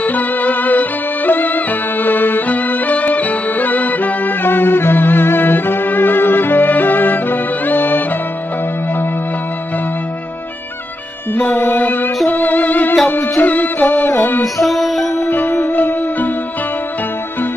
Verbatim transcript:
樂中救主降生。